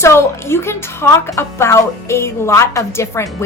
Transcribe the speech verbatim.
So you can talk about a lot of different ways